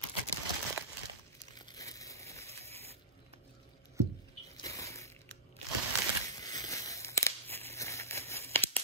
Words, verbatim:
(no speech)